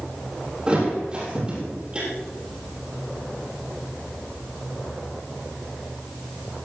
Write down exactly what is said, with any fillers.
(no speech)